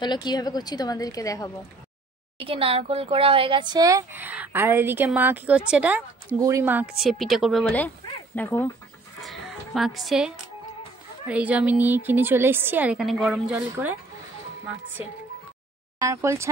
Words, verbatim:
চলো কিভাবে করছি তোমাদেরকে দেখাবো। এদিকে নারকল করা হয়ে গেছে আর এদিকে মা কি করছে, এটা গুড়ি মাখছে পিঠে করবে বলে, দেখো মাখছে। আর এই যে আমি নিয়ে কিনে চলে এসেছি আর এখানে গরম জল করে মাখছে। নারকল